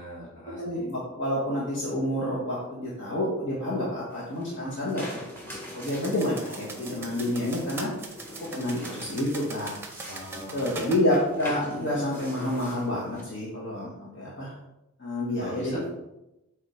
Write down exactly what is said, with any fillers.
Nah, Kakak sih wak walaupun nanti seumur waktu dia tahu, dia paham nggak apa-apa, cuman sekarang-sekarang nggak seperti itu. Lihat aja mereka happy dengan dunianya karena oh dengan itu segitu, Kak. Eee, jadi nggak nggak nggak sampai mahal-mahal banget sih kalau sampai apa, eee, Oh, biaya bisa. sih.